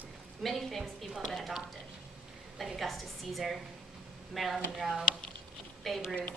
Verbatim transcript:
Many famous people have been adopted, like Augustus Caesar, Marilyn Monroe, Babe Ruth,